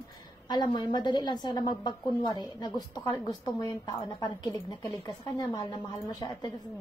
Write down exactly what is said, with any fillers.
alam mo yun, madali lang sila magbag kunwari na gusto, ka, gusto mo yung tao na parang kilig na kilig ka sa kanya, mahal na mahal mo siya, at